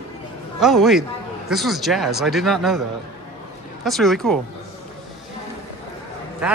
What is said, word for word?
Oh, wait. This was jazz. I did not know that. That's really cool.